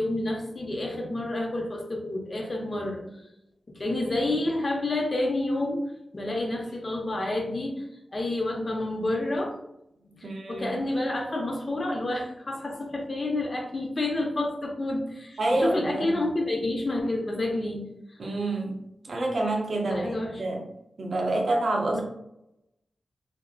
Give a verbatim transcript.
بنفسي دي اخر مره اكل فاست فود، اخر مره. تلاقيني زي الهبله تاني يوم بلاقي نفسي طالبه عادي اي وجبه من بره، وكاني بقى عارفه المسحوره اللي هو هصحى الصبح فين الاكل، فين الفاست فود. ايوه شوف الاكل هنا ممكن ما يجيليش مزاج ليه. امم انا كمان كده بقيت بقيت اتعب اصلا.